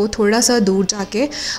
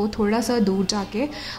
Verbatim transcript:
वो थोड़ा सा दूर जाके